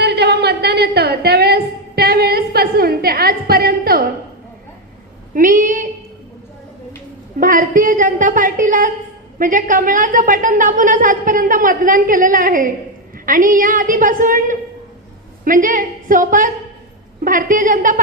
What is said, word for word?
जेव्हा मतदान येतं त्यावेळेस त्यावेळेस पासून ते आजपर्यंत मी भारतीय जनता पार्टीलाच म्हणजे कमळाचं बटन दाबूनच आजपर्यंत मतदान केलेलं आहे आणि या आधीपासून म्हणजे सोबत भारतीय जनता